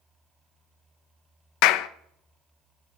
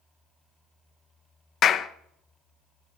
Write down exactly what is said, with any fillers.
(no speech)